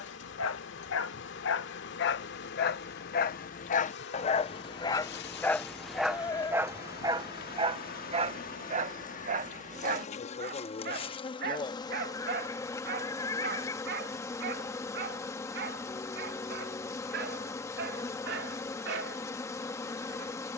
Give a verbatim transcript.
(no speech)